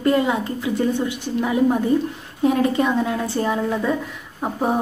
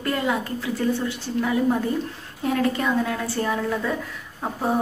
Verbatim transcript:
കുപ്പികളിലാക്കി ഫ്രിഡ്ജിൽ സൂക്ഷിച്ചിരുന്നാലും മതി. ഞാനിടയ്ക്ക് അങ്ങനെയാണ് ചെയ്യാറുള്ളത്. അപ്പോൾ